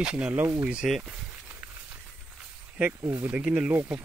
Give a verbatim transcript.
ꯁꯤꯅ ꯂꯧ ꯎꯔꯤꯁꯦ ꯍꯦꯛ ꯎꯕꯗꯒꯤꯅ ꯂꯣꯛꯄ